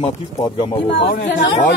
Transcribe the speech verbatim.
Mativ padgamավորում։